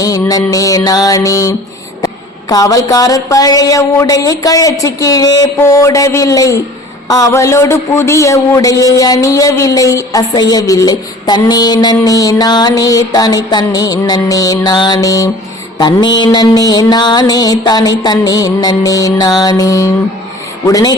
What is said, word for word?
நன்னே நானே. காவல்காரர் பழைய உடையை கழற்றி கீழே போடவில்லை, அவளோடு புதிய உடையை அணியவில்லை, அசையவில்லை. தன்னே நன்னே நானே தானே தன்னே நன்னே நானே, தன்னே நன்னே நானே தானே தன்னே நன்னே நானே. உடனே